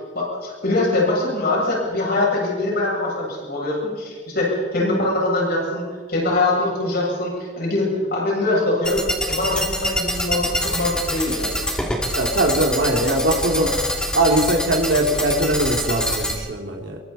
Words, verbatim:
Üniversite yaparsın mı abi? Sen bir hayata girmeye beraber başlamış gibi oluyorsun. İşte kendi paranı kazanacaksın, kendi hayatını kuracaksın. Hani gidip, abi ben üniversite okuyorum, bana çok mantıklı değil. Ya tabii canım aynen ya. Baktığım zaman abi insan kendine erteleme lazım.